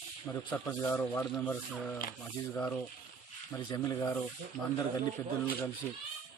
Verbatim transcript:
మరి ఉప సర్పంచ్ గారు, వార్డు మెంబర్స్ అజీజ్ గారు, మరి జమీల్ గారు, మా అందరు గల్లీ పెద్దలు కలిసి